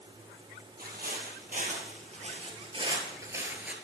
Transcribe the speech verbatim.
(no speech)